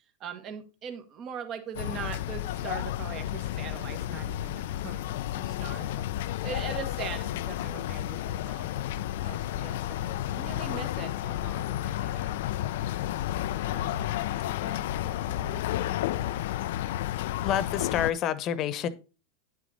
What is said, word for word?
Um, and and more likely than not, the stars are probably actually satellites, not not stars. It it is sad because I really really miss it. Love the stars observation.